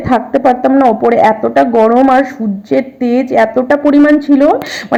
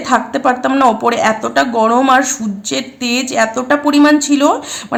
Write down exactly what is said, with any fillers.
থাকতে পারতাম না, ওপরে এতটা গরম আর সূর্যের তেজ এতটা পরিমাণ ছিল।